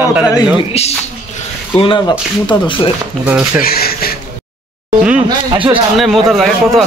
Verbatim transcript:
সামনে মোতার জায়গা কত